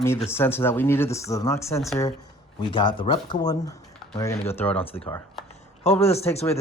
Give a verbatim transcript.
me the sensor that we needed. This is the knock sensor. We got the replica one. We're gonna go throw it onto the car. Hopefully this takes away the